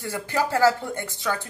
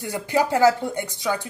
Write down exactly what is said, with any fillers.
This is a pure pineapple extract